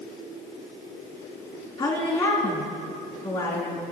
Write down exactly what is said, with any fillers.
How did it happen? The ladder